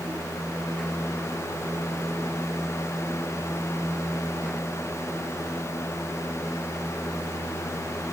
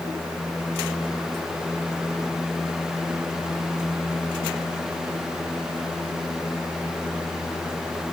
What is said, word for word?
(no speech)